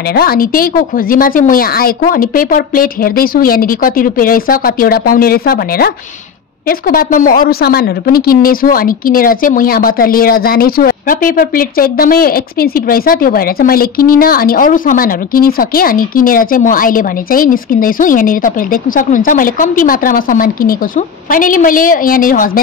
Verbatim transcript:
भनेर अनि त्यहीको खोजीमा चाहिँ म यहाँ आएको अनि पेपर प्लेट हेर्दै छु यहाँनेरि कति रुपैयाँ रहेछ कतिवटा पाउने रहेछ भनेर त्यसको बादमा म अरु सामानहरु पनि किन्ने छु अनि किनेर चाहिँ म यहाँबाट लिएर जाने छु र पेपर प्लेट चाहिँ एकदमै एक्सपेन्सिभ रहेछ त्यो भएर चाहिँ मैले किनिन अनि अरु सामानहरु किनिसके अनि किनेर चाहिँ म अहिले भने चाहिँ निस्किँदै छु यहाँनेरि तपाईहरुले देख्न सक्नुहुन्छ मैले कम्ती मात्रामा सामान किनेको छु फाइनली मैले यहाँनेरि हस्बेन्ड